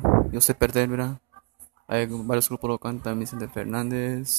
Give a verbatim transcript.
José Pertebra, hay varios grupos locales también, Vicente Fernández.